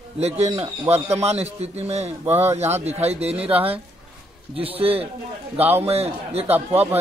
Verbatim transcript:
लेकिन वर्तमान स्थिति में वह यहाँ दिखाई दे नहीं रहा है, जिससे गांव में एक अफवाह